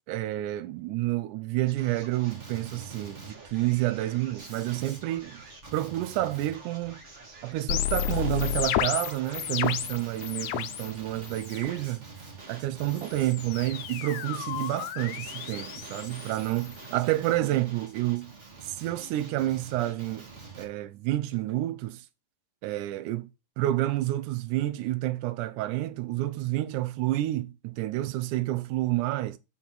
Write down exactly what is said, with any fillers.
É, no, via de regra, eu penso assim, de quinze a dez minutos, mas eu sempre procuro saber com a pessoa que está comandando aquela casa, né, que a gente chama aí meio questão de um anjo da igreja, a questão do tempo, né, e, e procuro seguir bastante esse tempo, sabe, para não, até por exemplo, eu, se eu sei que a mensagem é vinte minutos, é, eu programo os outros vinte e o tempo total é quarenta, os outros vinte é o fluir, entendeu? Se eu sei que eu fluo mais,